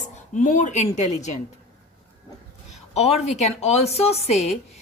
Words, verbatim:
more intelligent. Or we can also say